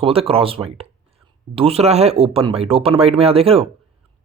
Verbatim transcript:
उसको बोलते हैं क्रॉस बाइट। दूसरा है ओपन बाइट। ओपन बाइट में यहाँ देख रहे हो